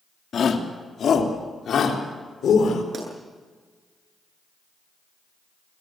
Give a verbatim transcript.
(no speech)